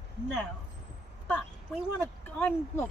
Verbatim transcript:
now. But we want to, I'm not